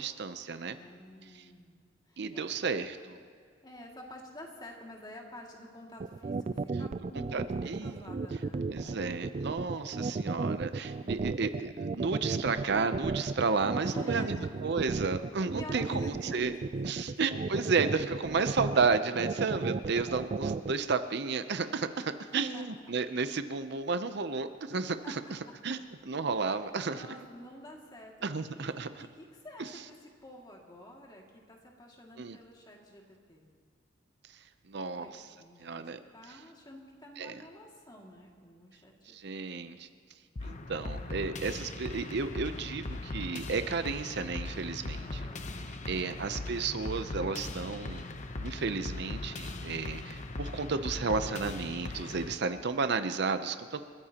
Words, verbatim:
distância, né? E deu certo. É, essa parte dá certo, mas aí a parte do contato físico fica Contato- muito defasada, né? Pois é, nossa senhora. E- e- e- nudes pra cá, nudes pra lá, mas não é a mesma coisa. E Não tem como aí, ser. Pois é, ainda fica com mais saudade, né? Diz, ah, meu Deus, dá uns dois tapinhas nesse bumbum, mas não rolou. Não rolava. nossa, não dá certo. E o que, que você acha desse povo agora que está se apaixonando Hum, pelo chat G P T? Nossa Porque gente senhora. tá achando que tá numa É, relação, né, com o chat G P T. gente. Então, é, essas, pe- eu, eu digo que é carência, né? Infelizmente. É, as pessoas elas estão, infelizmente, é, por conta dos relacionamentos, eles estarem tão banalizados, com